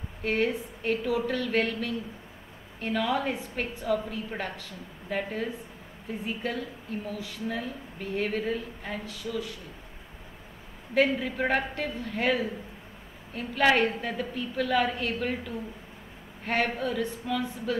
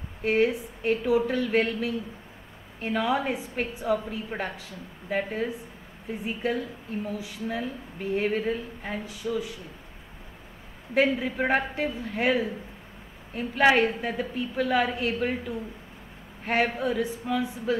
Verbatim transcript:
is a total well-being in all aspects of reproduction, that is physical, emotional, behavioral and social. Then reproductive health implies that the people are able to have a responsible